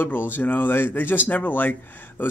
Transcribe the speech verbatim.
liberals, you know, they, they just never like those